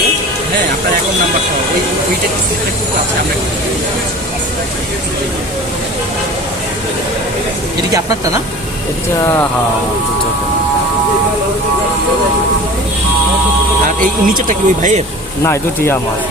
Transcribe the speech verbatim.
হ্যাঁ আপনার account number সহ ওই ওইটা একটু আছে আমরা এটা কি আপনারটা না এটা হ্যাঁ আর এই নিচেরটা কি ওই ভাইয়ের না দুটি আমার